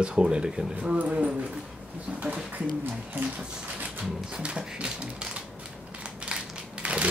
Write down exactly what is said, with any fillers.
Let's hold it again. Wait, wait, wait, wait. I just clean my hands. Mm.